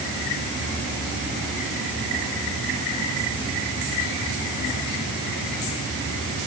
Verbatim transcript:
(no speech)